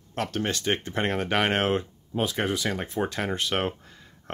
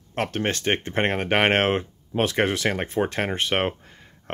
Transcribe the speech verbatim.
optimistic, depending on the dyno. Most guys are saying like four ten or so.